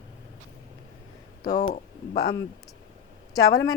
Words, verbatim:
तो चावल मैंने